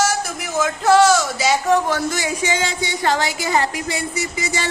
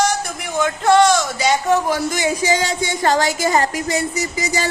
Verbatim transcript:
তুমি ওঠো, দেখো বন্ধু এসে গেছে, সবাইকে হ্যাপি ফ্রেন্ডশিপ ডে জানাই।